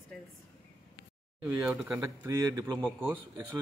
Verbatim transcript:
We have to conduct three-year diploma course.